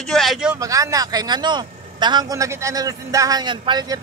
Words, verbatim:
Ayo, ayo, mag-anak, kay ngano. Dahang ko nagit-ano sa tindahan, palit